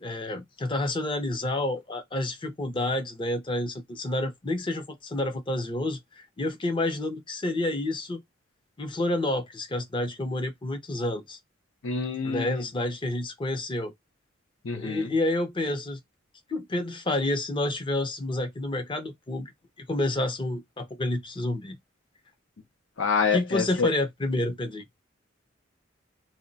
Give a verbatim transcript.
Tentar racionalizar a- as dificuldades, né, entrar nesse cenário, nem que seja um fa- cenário fantasioso, e eu fiquei imaginando o que seria isso em Florianópolis, que é a cidade que eu morei por muitos anos, né, a Hum, cidade que a gente se conheceu. E, uhum. e aí eu penso, o que que o Pedro faria se nós estivéssemos aqui no mercado público e começasse um apocalipse zumbi? O Ah, que é- que você essa, faria primeiro, Pedrinho?